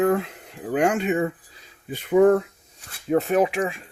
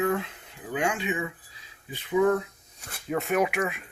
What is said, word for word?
Around here is where your filter